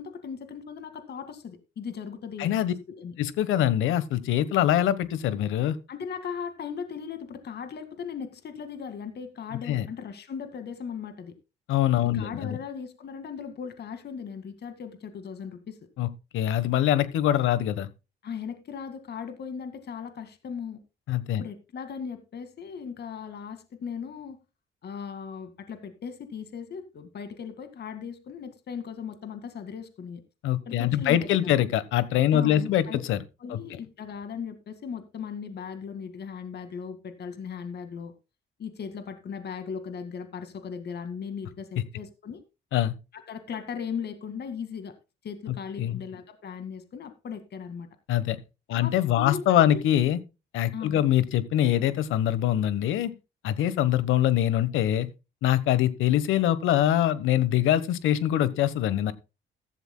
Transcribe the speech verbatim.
ఒక ten seconds ముందు నాకు ఆ థాట్ ఒస్తది. ఇది జరుగుతది, అయినా అది జరుగుతది అని. రిస్క్ కదండీ! అసలు చేతులు అలా ఎలా పెట్టేసారు మీరు? అంటే నాకు ఆ టైంలో తెలియలేదు. ఇప్పుడు కార్డ్ లేకపోతే నేను నెక్స్ట్ ఎట్లా దిగాలి? అంటే కార్డ్ అదే. అంటే రష్ ఉండే ప్రదేశం అన్నమాట అది. అది కార్డ్ అవునవునులెండి. అదే. ఎవరైనా తీసుకున్నారంటే అందులో బోలెడు క్యాష్ ఉంది. నేను recharge చేపించా two thousand rupees. Okay. అది మళ్ళీ వెనక్కి గూడా రాదు గదా! ఆ! ఎనక్కి రాదు. కార్డ్ పోయిందంటే చాలా కష్టము. అదే. ఇప్పుడు ఎట్లాగని జెప్పేసి ఇంకా లాస్ట్‌కి నేను ఆహ్, అట్లా పెట్టేసి తీసేసి బయటికెళ్ళిపోయి కార్డ్ తీసుకొని నెక్స్ట్ ట్రైన్ కోసం మొత్తం అంతా సదిరేసుకొని ఓకే. అంటే ఇక్కడికొచ్చి లేటయిందని. బయటికెళ్ళిపోయారిక. ఆ ట్రైన్ ఆ! వదిలేసి ఇంక బయటకొచ్చేసారు. బయటికెళ్ళిపోయి ఓకే. ఇట్లా కాదని జెప్పేసి మొత్తం అన్ని బ్యాగ్‌లో నీట్‌గా హ్యాండ్ బ్యాగ్‌లో పెట్టాల్సిన హ్యాండ్ బ్యాగ్‌లో, ఈ చేతిలో పట్టుకున్న బ్యాగులు ఒక దగ్గర, పర్స్ ఒక దగ్గర అన్నీ నీట్‌గా సెట్ చేసుకొని, ఆ! అక్కడ క్లటర్ ఏం లేకుండా ఈజీగా చేతులు ఓకే. ఖాళీగా ఉండేలాగా ప్లాన్ చేసుకొని అప్పుడు ఎక్కాననమాట. అదే. ఆ అంటే ఫీలింగ్ వాస్తవానికి ఆ! యాక్చువల్‌గా మీరు చెప్పిన ఏదైతే సందర్భం ఉందండి, అదే సందర్భంలో నేనుంటే నాకది తెలిసే లోపల నేను దిగాల్సిన స్టేషన్ కూడా వచ్చేస్తదండి నాకు.